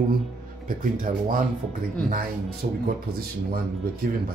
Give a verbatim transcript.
Per quintile one for grade mm. nine, so we got position one. We were given by